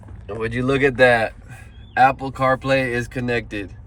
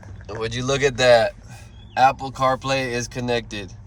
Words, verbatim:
Would you look at that? Apple CarPlay is connected.